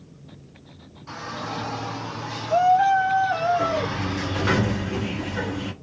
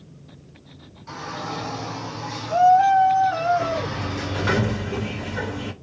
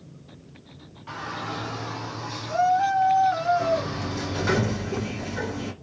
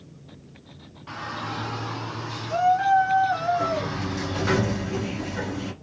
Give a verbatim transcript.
(no speech)